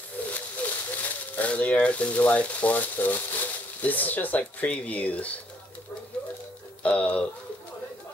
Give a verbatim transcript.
earlier than July fourth, so this is just like previews of